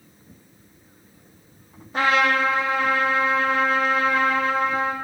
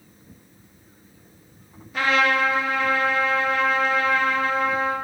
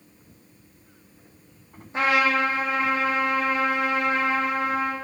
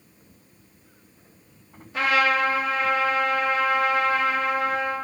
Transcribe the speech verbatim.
(no speech)